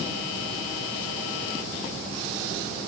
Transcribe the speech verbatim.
(no speech)